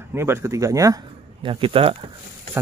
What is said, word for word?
Ini baris ketiganya ya, kita